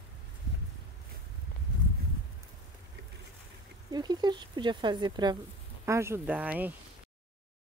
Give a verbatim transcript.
E o que que a gente podia fazer para ajudar, hein?